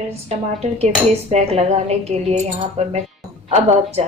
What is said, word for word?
टमाटर के face pack लगाने के लिए यहाँ पर मैं अब आप जा